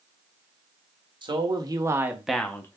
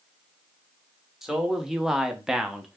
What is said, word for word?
So will he lie bound